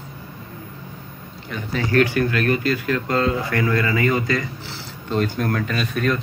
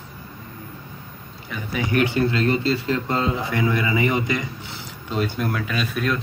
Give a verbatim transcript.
क्या कहते हैं हीट सिंक्स लगी होती है इसके ऊपर, फैन वगैरह नहीं होते, तो इसमें मेंटेनेंस फ्री होता है।